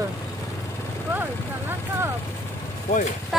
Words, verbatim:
Koi, cakep. Koi.